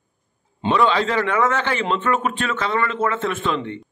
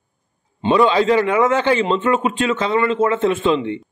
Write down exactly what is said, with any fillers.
మరో ఐదారు నెలల దాకా ఈ మంత్రుల కుర్చీలు కదలమని కూడా తెలుస్తోంది.